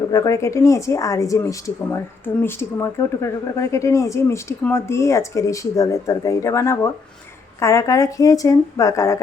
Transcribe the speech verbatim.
টুকরা করে কেটে নিয়েছি। আর এই যে মিষ্টি কুমড়, তো মিষ্টি কুমড়কেও টুকরা টুকরা করে কেটে নিয়েছি। মিষ্টি কুমড় দিয়েই আজকে এই শীতলের তরকারিটা বানাবো। কারা কারা খেয়েছেন বা কারা